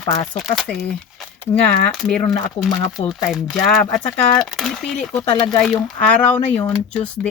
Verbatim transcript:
pasok kasi nga meron na akong mga full-time job. At saka pinipili ko talaga yung araw na yun, Tuesday